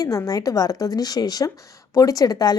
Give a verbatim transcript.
നന്നായിട്ട് വറുത്തതിന് ശേഷം പൊടിച്ചെടുത്താലും